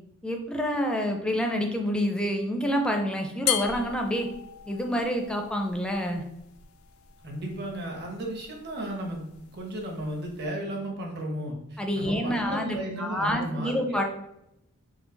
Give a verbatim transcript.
எப்புட்றா இப்படிலாம் நடிக்க முடியுது? இங்கலாம் பாருங்களேன், ஹீரோ வர்றாங்கன்னா அப்படியே இது மாரி காப்பாங்கள்ல. கண்டிப்பாங்க. அந்த விஷயம் தான் நம்ம கொஞ்சம் நம்ம வந்து தேவையில்லாம பண்றோமோ! அது நம்ம ஏன்னா, பண்ற அது ட்ரைனால நம்ம மாஸ் ஹீரோ மாறிட்டே பாட்